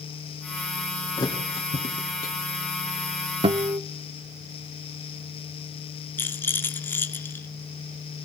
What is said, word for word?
(no speech)